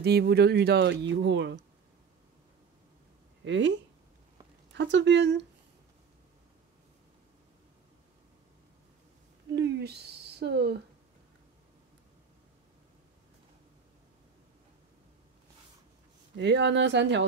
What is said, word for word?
第一步就遇到疑惑了。诶，他这边绿色，诶，啊，那三条